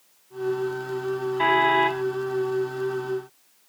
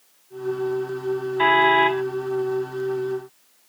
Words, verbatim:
(no speech)